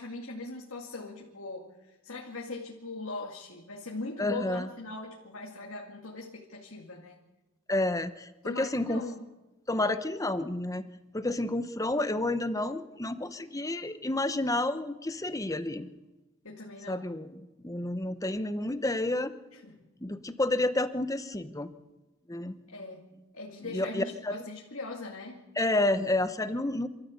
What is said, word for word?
a mesma situação, tipo, será que vai ser tipo Lost? Vai ser muito bom lá no Aham. final e, tipo, vai estragar com toda a expectativa, né? É, porque Tomara que assim, com, não. tomara que não, né? Porque assim, com From eu ainda não, não consegui imaginar o que seria ali, Eu também sabe? não. Eu, eu não, não tenho nenhuma ideia do que poderia ter acontecido, né? É, é de E, deixar a e a gente série, bastante curiosa, né? é, é, a série não, não